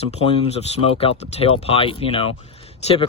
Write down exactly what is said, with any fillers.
some plumes of smoke out the tailpipe, you know, typically